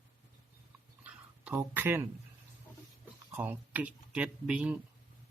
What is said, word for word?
โทเค็นของ เก็ตบิง